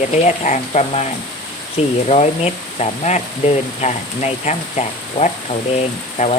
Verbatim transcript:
ระยะทางประมาณสี่ร้อยเมตรสามารถเดินผ่านในถ้ำจากวัดเขาแดงตะวัน